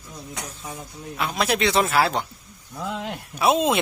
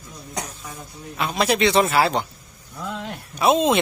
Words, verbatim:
มีตัวขายลอตเตอรี่อ้าวไม่ใช่พี่สุทนขายป่ะไม่เอ้า